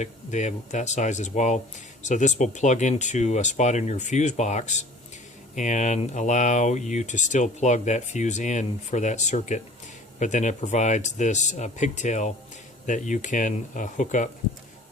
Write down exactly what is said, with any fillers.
They have that size as well. So this will plug into a spot in your fuse box and allow you to still plug that fuse in for that circuit. But then it provides this uh, pigtail that you can uh, hook up